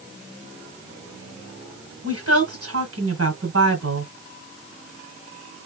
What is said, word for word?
We fell to talking about the Bible.